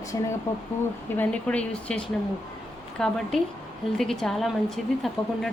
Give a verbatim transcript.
శనగపప్పు ఇవన్నీ కూడా యూజ్ చేసినాము కాబట్టి హెల్త్కి చాలా మంచిది. తప్పకుండా